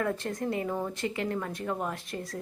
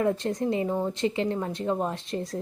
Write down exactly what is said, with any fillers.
ఇక్కడ వచ్చేసి నేను చికెన్ని మంచిగా వాష్ చేసి